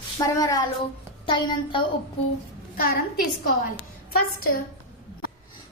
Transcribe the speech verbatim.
మరమరాలు, తగినంత ఉప్పు, కారం తీసుకోవాలి. ఫస్ట్